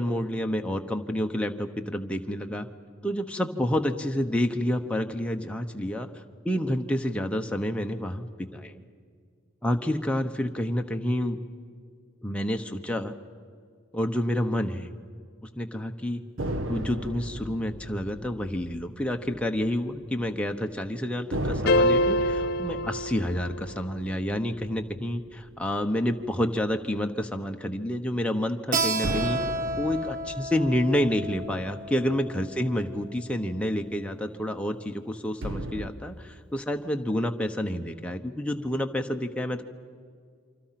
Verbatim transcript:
मोड़ लिया मैं और कंपनियों के लैपटॉप की तरफ देखने लगा। तो जब सब बहुत अच्छे से देख लिया, परख लिया, जाँच लिया, तीन घंटे से ज़्यादा समय मैंने वहाँ बिताए। आखिरकार फिर कहीं न कहीं मैंने सोचा और जो मेरा मन है, उसने कहा कि वो जो तुम्हें शुरू में अच्छा लगा था वही ले लो। फिर आखिरकार यही हुआ कि मैं गया था चालीस हज़ार तक का सामान लेने, और मैं अस्सी हज़ार का सामान ले आया। यानी कहीं न कहीं अ, मैंने बहुत ज़्यादा कीमत का सामान खरीद लिया। जो मेरा मन था कहीं न कहीं वो एक अच्छे से निर्णय नहीं ले पाया कि अगर मैं घर से ही मजबूती से निर्णय लेके जाता, थोड़ा और चीज़ों को सोच समझ के जाता, तो शायद मैं दुगना पैसा नहीं दे के आया। क्योंकि जो दुगना पैसा दे के आया मैं